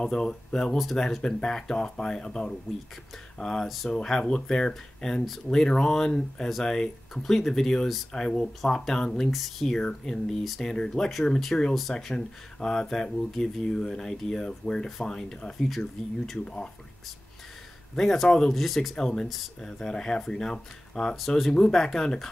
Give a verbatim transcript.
although uh, most of that has been backed off by about a week. Uh, so have a look there, and later on as I complete the videos I will plop down links here in the standard lecture materials section uh, that will give you an idea of where to find uh, future YouTube offerings. I think that's all the logistics elements uh, that I have for you now. Uh, so as we move back on to